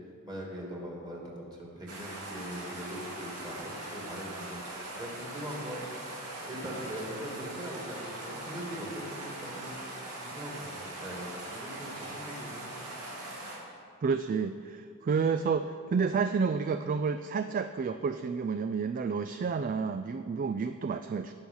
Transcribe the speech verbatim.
만약에 너가 말했던 것처럼 백 년 뒤에 다른 궁금한 건 일단 내가 그것을 생각하지 않고 있는 게 어떻게 그렇지. 그래서 근데 사실은 우리가 그런 걸 살짝 그 엿볼 수 있는 게 뭐냐면 옛날 러시아나 미국, 미국도 마찬가지고